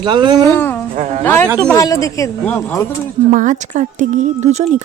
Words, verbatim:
মাছ কাটতে গিয়ে দুজনই